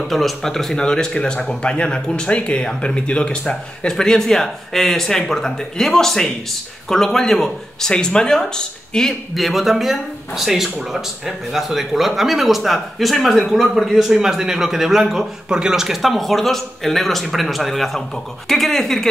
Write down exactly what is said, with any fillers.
todos los patrocinadores que les acompañan a Kunsa y que han permitido que esta experiencia eh, sea importante. Llevo seis, con lo cual llevo seis mallots y llevo también seis culots, ¿eh? Pedazo de culot. A mí me gusta, yo soy más del culot porque yo soy más de negro que de blanco, porque los que estamos gordos, el negro siempre nos adelgaza un poco. ¿Qué quiere decir que